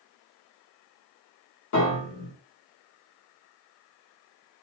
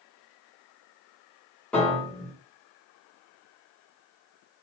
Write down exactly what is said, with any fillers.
(no speech)